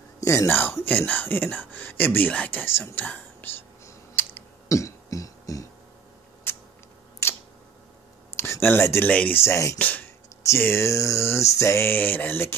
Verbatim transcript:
You know, you know, you know. It be like that sometimes. Mm, mm, mm. Now let the lady say, just say it and look